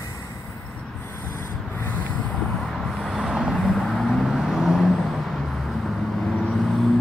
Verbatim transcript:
(no speech)